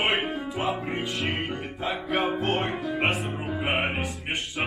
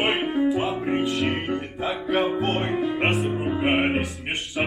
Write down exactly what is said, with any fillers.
По причине таковой разругались меж собой.